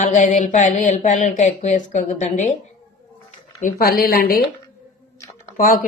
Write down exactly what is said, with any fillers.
నాలుగైదు ఎల్లిపాయలు ఎల్లిపాయలు ఇంకా ఎక్కువ వేసుకోవద్దండి. ఈ పల్లీలు అండి పావు